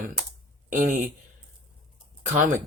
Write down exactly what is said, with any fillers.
any comic